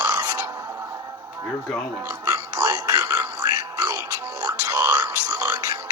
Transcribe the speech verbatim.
left. You're going. I've been broken and rebuilt more times than I can